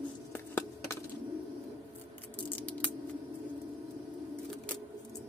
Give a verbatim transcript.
(no speech)